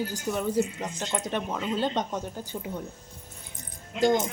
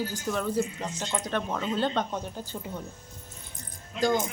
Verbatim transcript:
বুঝতে পারবো যে ব্লগটা কতটা বড় হলো বা কতটা ছোট হলো। তো